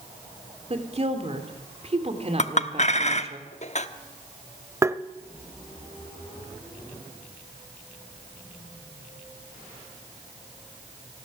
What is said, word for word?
But Gilbert, people cannot live by furniture.